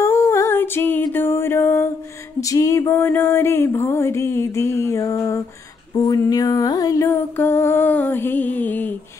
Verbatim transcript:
আজি दूर जीवन रे भरी दियो पुण्य आलोक हे।